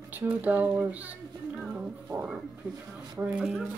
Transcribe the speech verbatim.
two dollars for a picture frame.